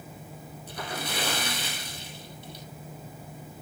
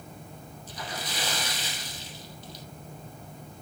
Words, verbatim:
(no speech)